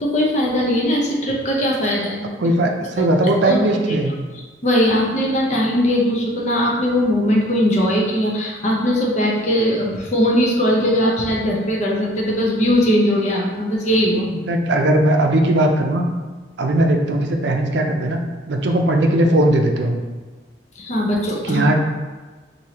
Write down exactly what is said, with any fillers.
तो कोई फायदा नहीं है ना, ऐसी ट्रिप का क्या फायदा है। अब कोई फायदा, सही बात है, वो टाइम वेस्ट ही है। वही आपने इतना टाइम दिया एक दूसरे को ना, आपने वो मोमेंट को एंजॉय किया। आपने सिर्फ बैठ के फोन ही स्क्रॉल किया, जो आप शायद घर पे कर सकते थे, बस व्यू चेंज हो गया आपका, बस यही हुआ। इनफैक्ट अगर मैं अभी की बात करूँ ना, अभी मैं देखता हूँ जैसे पेरेंट्स क्या करते हैं ना, बच्चों को पढ़ने के लिए फोन दे देते हो हाँ बच्चों कि हाँ। हाँ